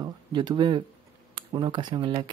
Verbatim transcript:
Yo tuve una ocasión en la que